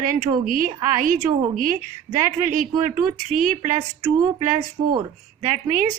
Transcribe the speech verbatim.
current होगी आई जो होगी that will equal to three plus two plus four, that means